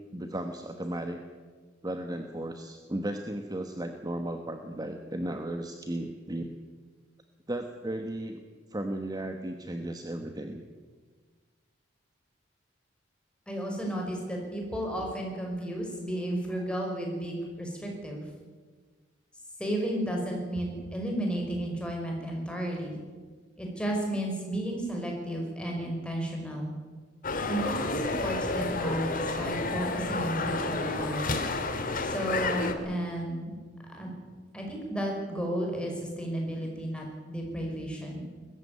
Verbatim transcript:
becomes automatic rather than forced. Investing feels like normal part of life and not a risky leap. That early familiarity changes everything. I also noticed that people often confuse being frugal with being restrictive. Saving doesn't mean eliminating enjoyment entirely. It just means being selective and intentional. Investing supports that balance by focusing on future returns. So, and uh, I think that goal is sustainability, not deprivation.